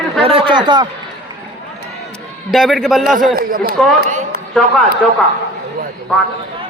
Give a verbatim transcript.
और एक चौका डेविड के बल्ला से, चौका चौका पाँच।